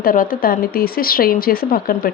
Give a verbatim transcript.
తర్వాత దాన్ని తీసి స్ట్రెయిన్ చేసి పక్కన పెట్టు.